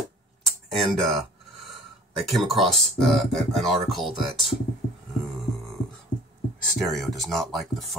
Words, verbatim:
And uh, I came across uh, an article that uh, Stereo does not like the phone.